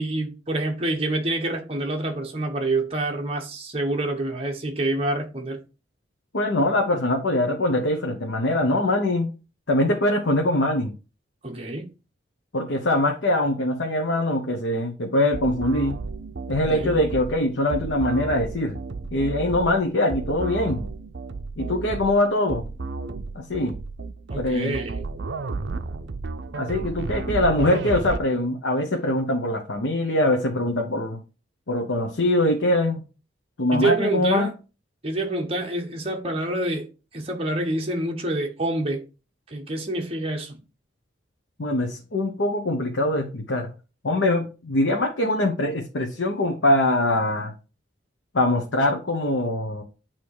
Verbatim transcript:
Y, por ejemplo, ¿y qué me tiene que responder la otra persona para yo estar más seguro de lo que me va a decir, que me va a responder? Bueno, la persona podría responderte de diferentes maneras, ¿no, Manny? También te puede responder con Manny. Ok. Porque, o sea, más que aunque no sean hermanos, que se te puede confundir, es el hecho de que, ok, solamente una manera de decir, hey, no, Manny, ¿qué? Aquí todo bien. ¿Y tú qué? ¿Cómo va todo? Así. Ok. Pero, así que tú qué, que la mujer que, o sea, pre, a veces preguntan por la familia, a veces preguntan por, por los conocidos, y qué, tu mamá. Yo te iba a preguntar, yo te iba a preguntar esa palabra de, esa palabra que dicen mucho de hombre, ¿qué, qué significa eso? Bueno, es un poco complicado de explicar. Hombre, diría más que es una expresión como para, para mostrar como